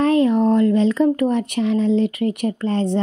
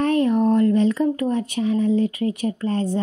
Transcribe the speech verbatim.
Hi all, welcome to our channel Literature Plaza.